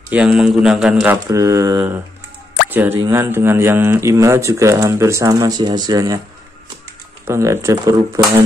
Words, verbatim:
yang menggunakan kabel jaringan dengan yang email juga hampir sama sih hasilnya, apa nggak ada perubahan